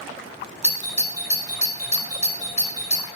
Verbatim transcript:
(no speech)